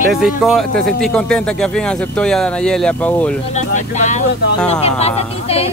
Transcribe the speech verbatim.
¿Te, ¿Te sentís contenta que al fin aceptó ya Nayeli a Paul? No lo aceptado. Ah. Lo que pasa es que ustedes